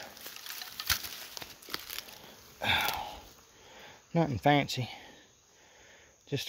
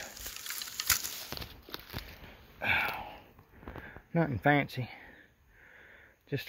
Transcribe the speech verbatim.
Nothing fancy. Just